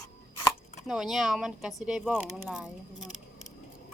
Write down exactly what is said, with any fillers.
โหน่ยาวมันก็สิได้บ้องมันหลายพี่น้อง